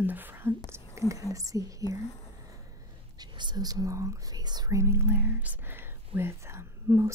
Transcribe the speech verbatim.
in the front, so you can kind of see here. She has those long face framing layers with um, most